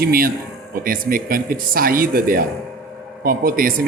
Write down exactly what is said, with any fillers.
potência mecânica de saída dela, com a potência